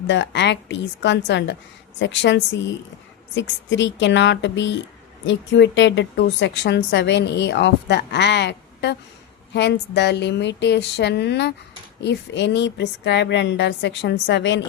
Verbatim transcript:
the Act is concerned. Section six three cannot be equated to Section seven A of the Act. Hence, the limitation, if any, prescribed under Section seven